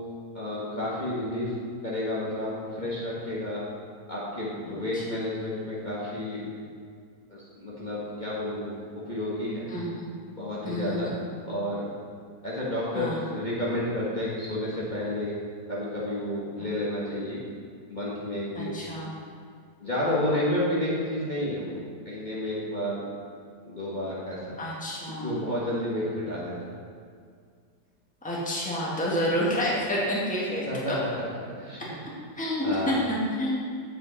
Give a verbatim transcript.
अ, काफ़ी रिलीफ़ करेगा मतलब आपको फ्रेश रखेगा, आपके वेट मैनेजमेंट में काफ़ी अस मतलब क्या बोलूँ मैं उपयोगी है, बहुत ही ज़्यादा और ऐसा डॉक्टर्स रिकमेंड करते हैं कि सोने से पहले कभी-कभी वो ले लेना चाहिए, मंथ में एक दिन। ज़्यादा वो रेगुलर पीने की चीज़ नहीं है वो, महीने में एक बार, दो बार ऐसा, क्योंकि वो बहुत जल्दी वेट घटा देता है। अच्छा, तो ज़रूर ट्राई करूँगी फिर तो। हाँ।